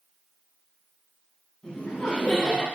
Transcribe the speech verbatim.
(no speech)